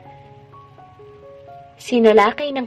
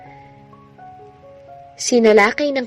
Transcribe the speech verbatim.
Sinalakay ng